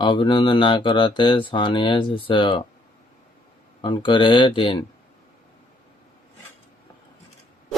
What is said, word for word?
অভিনন্দন না করাতে জানিয়ে অন করে দিন।